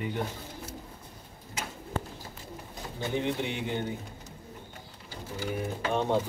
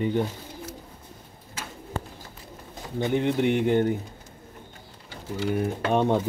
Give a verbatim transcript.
ठीक है नली भी बरीक है आ मादी